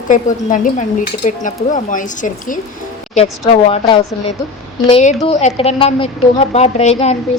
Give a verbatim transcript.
Cook అయిపోతుందండి. మనం lid పెట్టినప్పుడు ఆ మాయిశ్చర్కి ఎక్స్ట్రా వాటర్ అవసరం లేదు. లేదు ఎక్కడన్నా మీకు బాగా డ్రైగా అనిపి